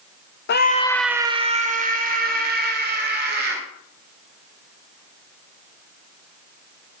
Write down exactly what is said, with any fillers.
(no speech)